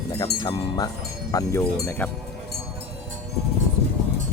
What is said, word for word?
นะครับธรรมปัญโยนะครับ